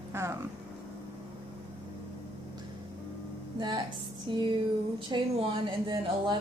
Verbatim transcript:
Um, next, you chain one and then eleven